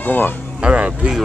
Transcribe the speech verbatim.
Come on, I gotta pee.